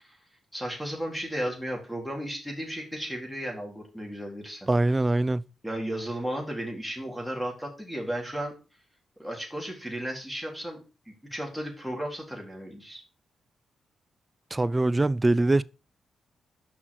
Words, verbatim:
Saçma sapan bir şey de yazmıyor. ya. Programı istediğim şekilde çeviriyor yani algoritmayı güzel verirsen. Aynen aynen. Ya yazılım alan da benim işimi o kadar rahatlattı ki ya ben şu an açık konuşayım freelance iş yapsam üç haftada bir program satarım yani. Tabii hocam, deli de